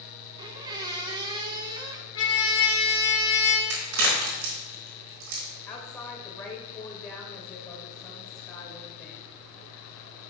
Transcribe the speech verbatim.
Outside, the rain poured down as if on the sun's skyward fan.